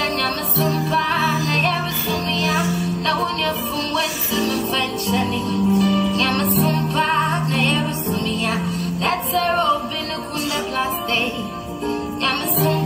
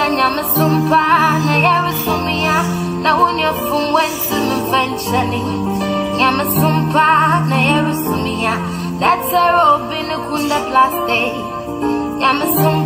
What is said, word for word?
That's a robe in the kunda plastic.